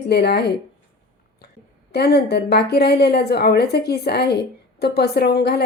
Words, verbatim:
घेतलेला आहे। त्यानंतर बाकी राहिलेला जो आवळ्याचा किस आहे तो पसरवून घालायचा।